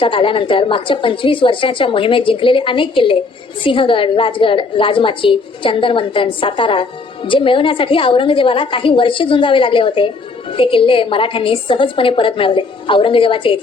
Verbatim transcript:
महाराष्ट्रात आल्यानंतर मागच्या पंचवीस वर्षाच्या मोहिमेत जिंकलेले अनेक किल्ले सिंहगड, राजगड, राजमाची, चंदनवंतन, सातारा जे मिळवण्यासाठी औरंगजेबाला काही वर्षे झुंजावे लागले होते ते किल्ले मराठ्यांनी सहजपणे परत मिळवले. औरंगजेबाचे